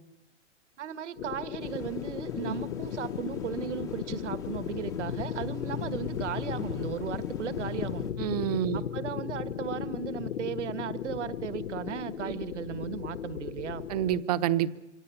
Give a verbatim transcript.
அந்த மாரி காய்கறிகள் வந்து நமக்கும் சாப்பிடணும், குழந்தைகளும் பிடிச்சு சாப்பிடணும் அப்படிங்கிறதுக்காக, அதுவும் இல்லாம அது வந்து காலியாகணும். இந்த ஒரு வாரத்துக்குள்ள காலியாகணும். ம். அப்பதான் வந்து அடுத்த வாரம் வந்து நம்ம தேவையான அடுத்த வார தேவைக்கான காய்கறிகள் நம்ம வந்து மாத்த முடியும் இல்லையா? கண்டிப்பா, கண்டிப்